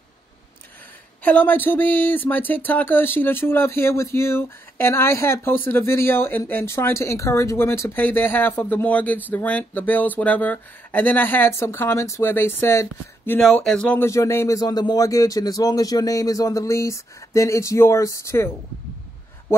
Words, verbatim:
Hello, my tubies, my TikTokers, Sheila Trulove here with you. And I had posted a video and, and trying to encourage women to pay their half of the mortgage, the rent, the bills, whatever. And then I had some comments where they said, you know, as long as your name is on the mortgage and as long as your name is on the lease, then it's yours too.